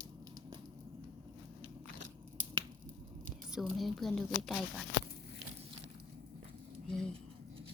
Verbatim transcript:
ซูมให้เพื่อนๆดูใกล้ๆก่อนนี่